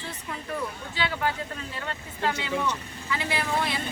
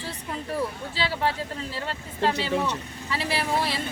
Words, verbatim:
చూసుకుంటూ ఉద్యోగ బాధ్యతలను నిర్వర్తిస్తామేమో అని మేము